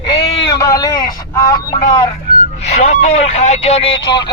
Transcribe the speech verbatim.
এই মালিশ আপনার সকল খাদ্য নিয়ে